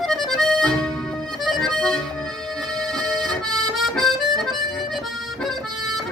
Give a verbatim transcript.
(no speech)